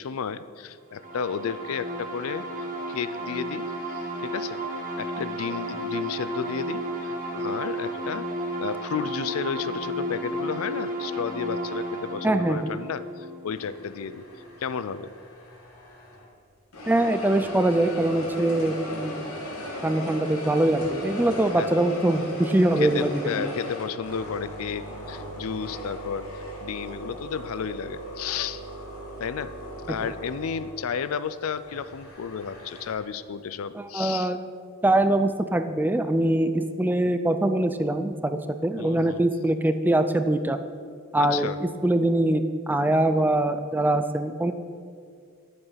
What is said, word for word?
সময় একটা ওদেরকে একটা করে কেক দিয়ে দিই, ঠিক আছে, একটা ডিম ডিম সেদ্ধ দিয়ে দিই, আর একটা ফ্রুট জুসের ওই ছোট ছোট প্যাকেটগুলো হয় না, স্ট্র দিয়ে বাচ্চারা খেতে পছন্দ করে ঠান্ডা, ওইটা একটা দিয়ে দিই। কেমন হবে? হ্যাঁ, এটা বেশ করা যায়, কারণ হচ্ছে ঠান্ডা ঠান্ডা বেশ ভালোই লাগবে। এগুলো তো বাচ্চারাও খুব খুশি হবে, খেতে পছন্দ করে। কেক, জুস, তারপর ডিম, এগুলো তো ওদের ভালোই লাগে, তাই না? আর এমনি চায়ের ব্যবস্থা কিরকম করবে ভাবছো? চা, বিস্কুট এসব? চায়ের ব্যবস্থা থাকবে। আমি স্কুলে কথা বলেছিলাম স্যারের সাথে, ওখানে তো স্কুলে কেটলি আছে দুইটা, আর স্কুলে যিনি আয়া বা যারা আছেন